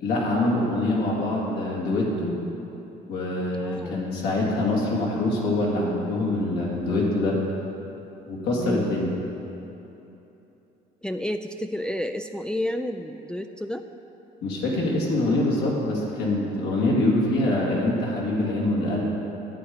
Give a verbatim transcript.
لأ، عملوا أغنية مع بعض duetto وكان ساعتها نصر محروس هو اللي عامل لهم الduetto ده وكسّر الدنيا. كان إيه تفتكر آآ اسمه إيه يعني الduetto ده؟ مش فاكر اسم الأغنية بالضبط، بس كانت الأغنية بيقولوا فيها أنت حبيبي العين والقلب.